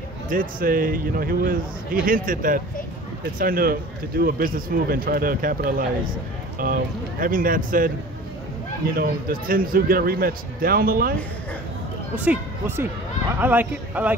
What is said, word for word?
did say, you know, he was he hinted that it's time to, to do a business move and try to capitalize. Um, having that said, you know, does Tim Tszyu get a rematch down the line? We'll see. We'll see. I, I like it. I like